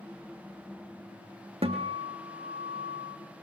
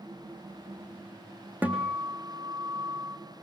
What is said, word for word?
(no speech)